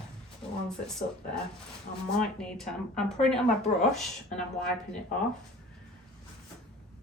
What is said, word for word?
the ones that's up there. I might need to, I'm, I'm putting it on my brush and I'm wiping it off.